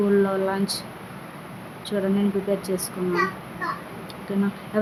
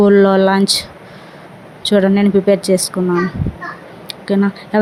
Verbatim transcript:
స్కూల్లో లంచ్ చూడండి నేను ప్రిపేర్ చేసుకున్నాను. ఓకేనా.